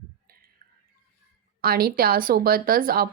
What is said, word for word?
आणि त्यासोबतच आप